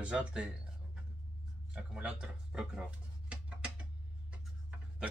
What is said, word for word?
Лежати акумулятор про крафт.